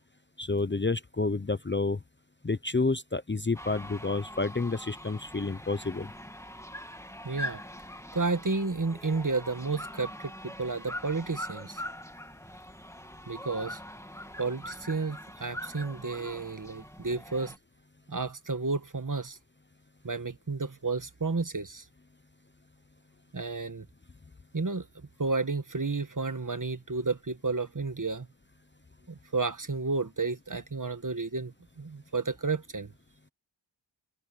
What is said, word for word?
So they just go with the flow. They choose the easy path because fighting the systems feel impossible. Yeah. So I think in India the most corrupted people are the politicians because politicians I've seen they like they first ask the vote from us by making the false promises and you know providing free fund money to the people of India for asking vote. That is I think one of the reason for the corruption.